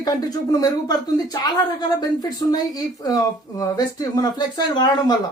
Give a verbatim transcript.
కంటి చూపును మెరుగుపడుతుంది. చాలా రకాల బెనిఫిట్స్ ఉన్నాయి ఈ వెస్ట్ మన ఫ్లెక్స్ ఆయిల్ వాడడం వల్ల.